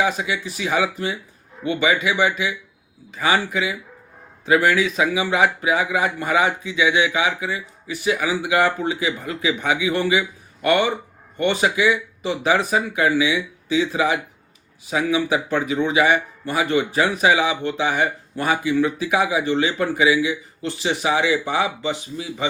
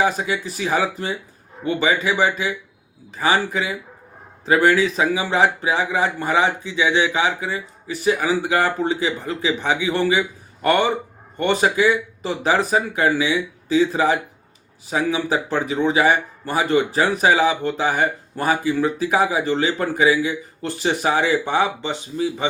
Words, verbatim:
आ सके किसी हालत में, वो बैठे बैठे ध्यान करें, त्रिवेणी संगमराज प्रयागराज महाराज की जय जयकार करें। इससे अनंतगढ़ पुण्य के फल के भागी होंगे। और हो सके तो दर्शन करने तीर्थराज संगम तट पर जरूर जाए। वहाँ जो जन सैलाब होता है, वहाँ की मृत्तिका का जो लेपन करेंगे उससे सारे पाप भस्मी